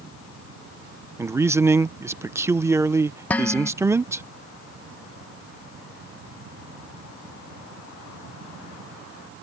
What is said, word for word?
and reasoning is peculiarly his instrument.